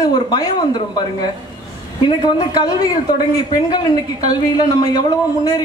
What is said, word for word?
ஒரு பயம் வந்துடும் பாருங்க. இன்னைக்கு வந்து கல்வியில் தொடங்கி பெண்கள் இன்னைக்கு கல்வியில நம்ம எவ்வளவோ முன்னேறி